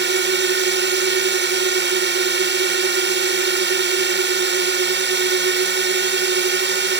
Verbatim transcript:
(no speech)